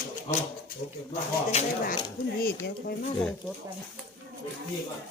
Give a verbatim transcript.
จะใส่บาตรคุณพี่เดี๋ยวคอยมาเบิ่งสดกัน